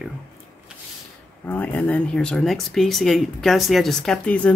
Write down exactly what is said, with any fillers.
All right, and then here's our next piece. Yeah, you guys see I just kept these in